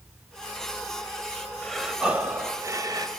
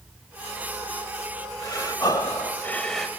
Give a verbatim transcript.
(no speech)